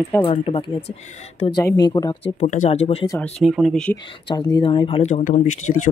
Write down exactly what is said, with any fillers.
একটা আবার অনেকটা বাকি আছে। তো যাই, মেয়েকেও ডাকছে, ফোনটা চার্জে বসে, চার্জ নেই ফোনে বেশি, চার্জ দিয়ে দাঁড়াই ভালো, যখন তখন বৃষ্টি যদি